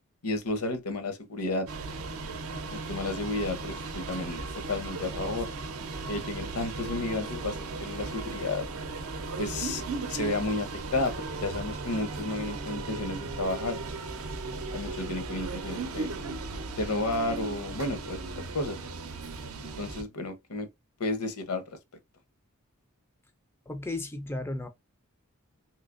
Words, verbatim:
y desglosar el tema de la seguridad. El tema de la seguridad, pero estoy también totalmente a favor. Que lleguen tantos inmigrantes para que la seguridad pues, se vea muy afectada, porque ya sabemos que muchos no vienen con intenciones de trabajar, muchos vienen con intenciones de, de robar o bueno, todas estas cosas. Entonces, bueno, ¿qué me puedes decir al respecto? Ok, sí, claro, no.